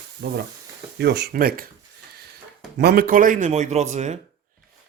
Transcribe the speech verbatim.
Dobra, już, myk. Mamy kolejny, moi drodzy,